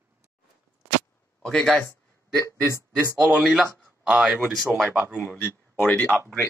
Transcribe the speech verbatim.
Okay guys, this this this all only lah. I want to show my bathroom only already upgrade.